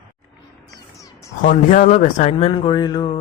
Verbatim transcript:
সন্ধিয়া অলপ এছাইনমেণ্ট কৰিলোঁ